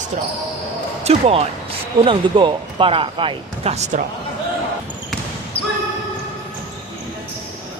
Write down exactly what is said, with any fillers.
Castro. Two points. Unang dugo para kay Castro.